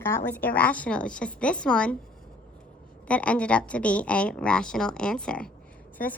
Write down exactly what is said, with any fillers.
got was irrational. It's just this one that ended up to be a rational answer. So this